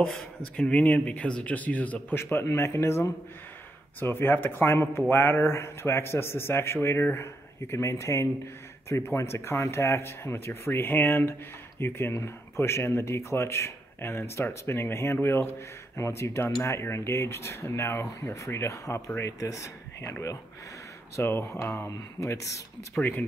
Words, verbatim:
is convenient because it just uses a push button mechanism. So if you have to climb up the ladder to access this actuator, you can maintain three points of contact, and with your free hand you can push in the D clutch and then start spinning the hand wheel, and once you've done that you're engaged and now you're free to operate this hand wheel. So um, it's, it's pretty convenient.